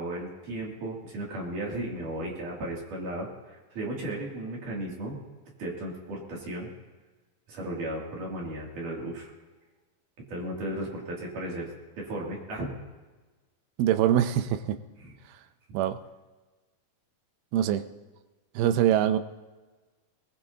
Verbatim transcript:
el tiempo, sino cambiarse y me voy y ya aparezco al lado. Sería muy chévere un mecanismo de teletransportación desarrollado por la humanidad, pero uff, ¿qué tal uno teletransportarse y parecer deforme? Ah, Deforme. Wow. No sé. Eso sería algo.